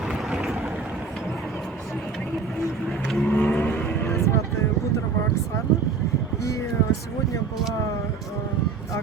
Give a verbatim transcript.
Звати Бутерова Оксана. І сьогодні була